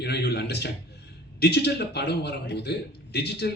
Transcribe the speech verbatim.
you know, you'll understand. Digital la padam varumbodhu digital